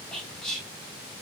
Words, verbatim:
H.